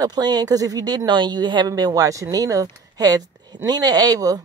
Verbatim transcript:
playing, because if you didn't know and you haven't been watching, Nina had Nina Ava